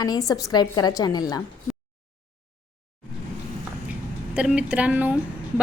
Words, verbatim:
आणि सबस्क्राईब करा चॅनलला। तर मित्रांनो